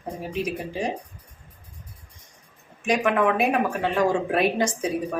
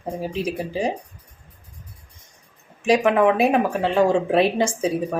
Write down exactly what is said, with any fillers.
பாருங்கள் எப்படி இருக்குன்ட்டு. அப்ளை பண்ண உடனே நமக்கு நல்ல ஒரு பிரைட்னஸ் தெரியுது பாருங்கள்.